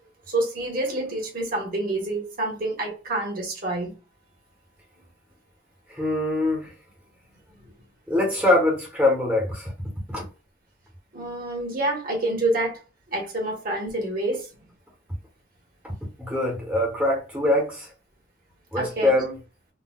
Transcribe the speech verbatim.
So seriously, teach me something easy, something I can't destroy. Hmm. Let's start with scrambled eggs. Mm, yeah, I can do that. X M of friends, anyways. Good. Uh, crack two eggs. Whisk Okay. them.